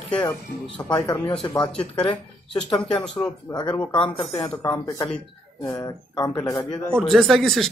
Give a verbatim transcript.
के सफाई कर्मियों से बातचीत करें, सिस्टम के अनुसार अगर वो काम करते हैं तो काम पे कल ही काम पे लगा दिया जाए। और जैसा कि